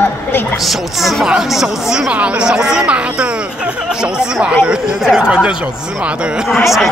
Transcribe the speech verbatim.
队长。小芝麻，小芝麻，小芝麻的，小芝麻的，这个团叫小芝麻的。